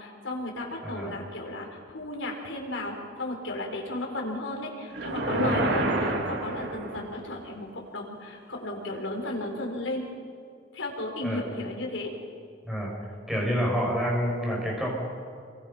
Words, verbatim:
xong người ta bắt đầu là, À. kiểu là, thu nhạc thêm vào, xong rồi, kiểu là, để cho nó vần hơn ấy, cho nó có lời hơn. Sau đó là dần dần nó trở thành một cộng đồng cộng đồng, kiểu, lớn dần, lớn dần lên. Theo tớ tìm hiểu Ờ. thì là như thế. À, kiểu như là họ đang là cái cộng